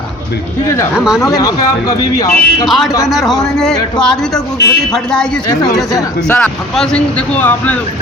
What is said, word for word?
ठीक है साहब, मानोगे यहाँ पे आप कभी भी आओ, आठ गनर होंगे तो आदमी तो खुद ही फट जाएगी। सर हरपाल सिंह देखो आपने